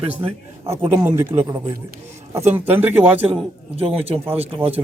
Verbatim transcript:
చెప్పేసింది. ఆ కుటుంబం దిక్కులో అక్కడ పోయింది. అతను తండ్రికి వాచర్ ఉద్యోగం ఇచ్చాం, ఫారెస్ట్ వాచర్